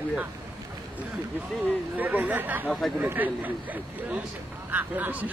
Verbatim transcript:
You see, you see, he's now psychologically.